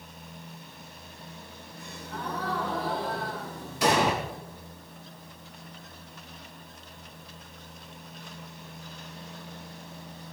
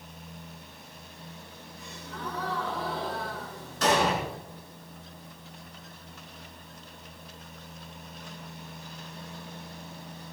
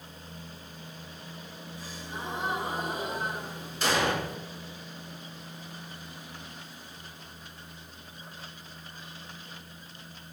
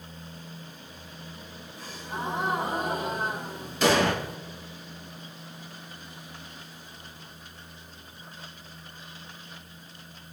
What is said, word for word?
(no speech)